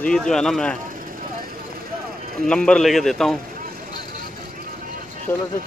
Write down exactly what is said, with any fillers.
जो है ना मैं नंबर लेके देता हूँ। चलो